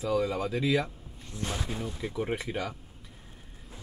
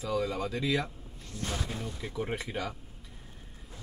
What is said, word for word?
estado de la batería. Me imagino que corregirá